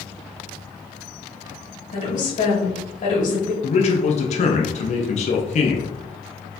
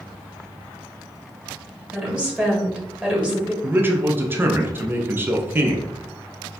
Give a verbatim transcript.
That it was spent, that it was the... Richard was determined to make himself king.